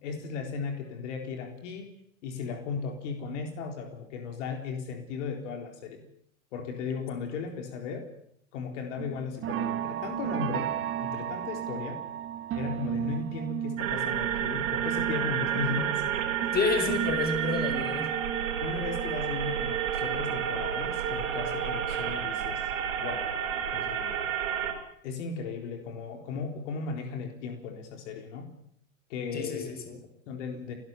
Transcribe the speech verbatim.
esta es la escena que tendría que ir aquí, y si la junto aquí con esta, o sea, como que nos da el sentido de toda la serie. Porque te digo, cuando yo la empecé a ver, como que andaba igual así, pero entre tanto nombre, entre tanta historia, era como de no entiendo qué está pasando aquí, por qué se pierden los niños. Sí, sí, porque se pierden los niños. Una vez que vas viendo como las otras temporadas, como que hace conexión y dices, wow, o sea, es increíble cómo, cómo, cómo manejan el tiempo en esa serie, ¿no? Que, sí, sí, sí, sí. Donde de,